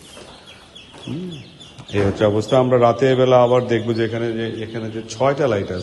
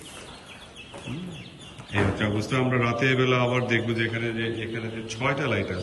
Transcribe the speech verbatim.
এই হচ্ছে অবস্থা। আমরা রাতের বেলা আবার দেখবো যে এখানে যে এখানে যে ছয়টা লাইট আছে।